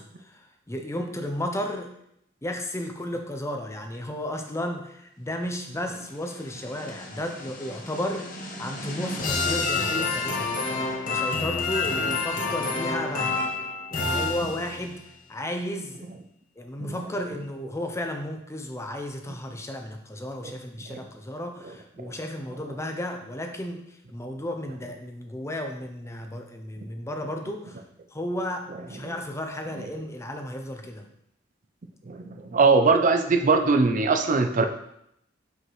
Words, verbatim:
يمطر المطر يغسل كل القذارة. يعني هو أصلا ده مش بس وصف للشوارع، ده يعتبر عن طموح تطوير داخلي الفريق وسيطرته اللي بيفكر فيها بقى. يعني هو واحد عايز يعني مفكر انه هو فعلا منقذ وعايز يطهر الشارع من القذاره، وشايف ان الشارع قذاره وشايف الموضوع ببهجه، ولكن الموضوع من من جواه ومن من بره برضو هو مش هيعرف يغير حاجه، لان العالم هيفضل كده. اه وبرضه عايز اضيف برضه ان اصلا الفرق